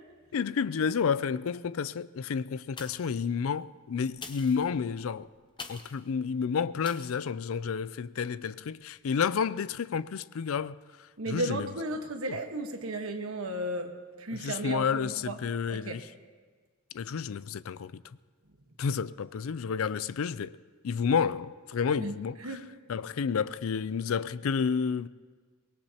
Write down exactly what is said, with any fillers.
Et du coup, il me dit, vas-y, on va faire une confrontation. On fait une confrontation et il ment. Mais il ment, mais genre, en ple- il me ment en plein visage en disant que j'avais fait tel et tel truc. Et il invente des trucs en plus plus graves. Mais Juste, je devant tous les autres élèves ou c'était une réunion euh, plus Juste fermée moi, entre le vous C P E trois? et Ok. lui. Et du coup, je dis, mais vous êtes un gros mytho. Tout ça, c'est pas possible. Je regarde le C P E, je vais, il vous ment là. Vraiment, il vous ment. Après, il m'a pris, il nous a pris que le,